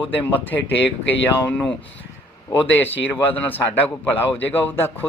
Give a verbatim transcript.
ਉਹਦੇ ਮੱਥੇ ਟੇਕ ਕੇ ਜਾਂ ਉਹਨੂੰ ਉਹਦੇ ਆਸ਼ੀਰਵਾਦ ਨਾਲ ਸਾਡਾ ਕੋਈ ਭਲਾ ਹੋ ਜਾਏਗਾ, ਉਹਦਾ ਖੁਦ